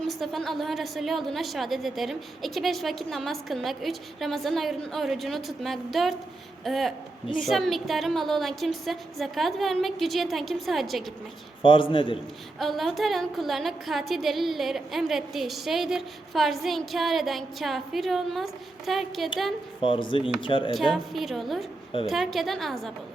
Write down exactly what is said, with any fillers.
Mustafa'nın Allah'ın Resulü olduğuna şehadet ederim. iki beş vakit namaz kılmak. üç Ramazan ayının orucunu tutmak. dört E, nisan miktarı malı olan kimse zekat vermek. Gücü yeten kimse hacca gitmek. Farz nedir? Allah-u Teala'nın kullarına kati delilleri emrettiği şeydir. Farzı inkar eden kafir olmaz. Terk eden farzı inkar eden kafir olur. Evet. Terk eden azap olur.